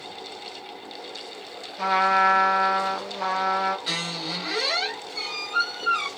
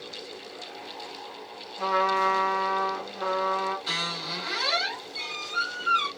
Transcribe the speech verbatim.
(no speech)